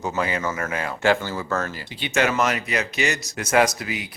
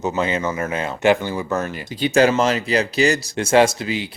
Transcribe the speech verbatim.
put my hand on there now. Definitely would burn you. So keep that in mind if you have kids. This has to be